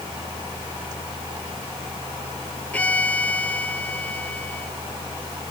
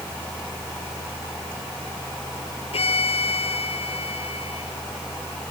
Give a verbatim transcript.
(no speech)